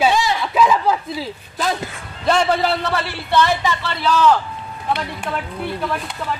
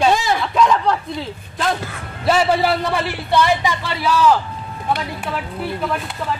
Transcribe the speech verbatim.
अकेला बचली चल जय बजरंग बली सहायता करियो कबड्डी कबड्डी कबड्डी कबड्डी